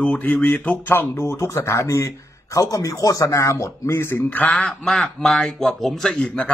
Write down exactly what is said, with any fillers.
ดูทีวีทุกช่องดูทุกสถานีเขาก็มีโฆษณาหมดมีสินค้ามากมายกว่าผมซะอีกนะครับ